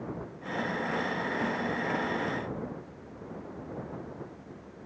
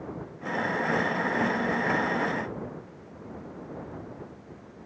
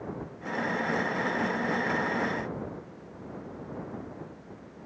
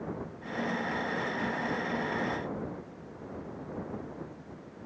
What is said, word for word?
(no speech)